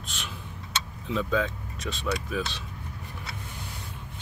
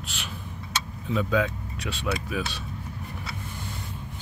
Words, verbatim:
in the back just like this.